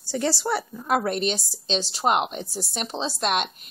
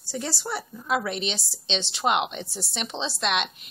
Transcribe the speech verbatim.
So guess what? Our radius is twelve. It's as simple as that.